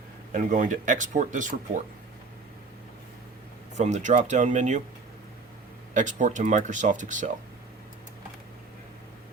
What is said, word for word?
and I'm going to export this report. From the drop-down menu, export to Microsoft Excel.